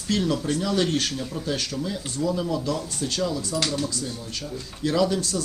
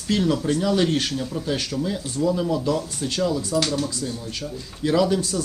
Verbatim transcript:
спільно прийняли рішення про те, що ми дзвонимо до Сича Олександра Максимовича і радимося